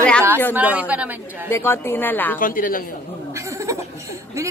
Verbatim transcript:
Reaction doon. Marami pa naman dyan. De, konti na lang. Konti na lang yun.